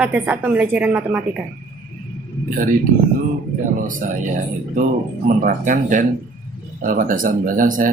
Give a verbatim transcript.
pada saat pembelajaran matematika? Dari dulu kalau saya itu menerapkan dan uh, pada saat belajar saya